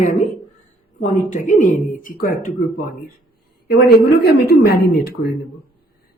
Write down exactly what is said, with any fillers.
আমি পনিরটাকে নিয়ে নিয়েছি, কয়েক টুকরো পনির। এবার এগুলোকে আমি একটু ম্যারিনেট করে নেব।